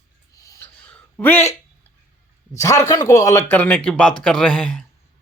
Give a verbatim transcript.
वे झारखंड को अलग करने की बात कर रहे हैं।